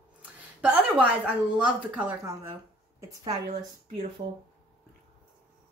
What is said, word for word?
But otherwise, I love the color combo. It's fabulous, beautiful.